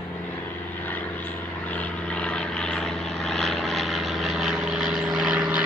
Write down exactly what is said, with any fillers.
(no speech)